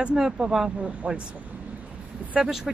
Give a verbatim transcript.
З повагою, Ольса. Від себе ж